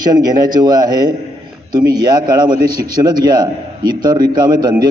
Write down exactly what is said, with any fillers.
शिक्षण घेण्याचे वय आहे. तुम्ही या काळामध्ये शिक्षणच घ्या, इतर रिकामे धंदे